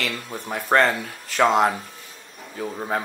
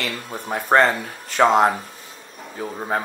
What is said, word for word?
with my friend Sean, you'll remember